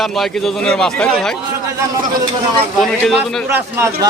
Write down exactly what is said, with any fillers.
নয় কেজি ওজনের মাছ, তাই তো ভাই? পনেরো কেজি ওজনের মাছ।